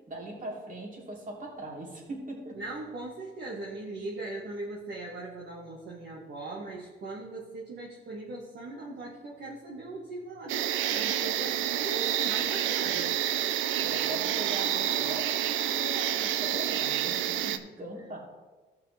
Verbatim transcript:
Dali para frente foi só para trás. Não, com certeza, me liga. Eu também vou sair agora, eu vou dar almoço à minha avó, mas quando você estiver disponível, só me dá um toque que eu quero saber o desenrolar. Então tá.